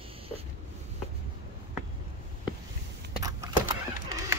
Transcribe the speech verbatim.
(no speech)